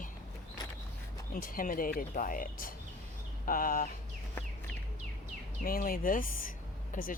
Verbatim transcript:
intimidated by it. Uh, mainly this, because it